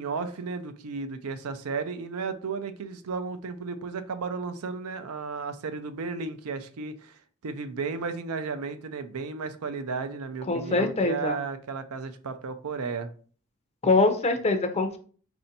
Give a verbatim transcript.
off, né, do que, do que essa série, e não é à toa, né, que eles logo um tempo depois acabaram lançando, né, a, a série do Berlim, que acho que teve bem mais engajamento, né, bem mais qualidade, na minha Com opinião, que certeza. a, aquela Casa de Papel Coreia. Com certeza, com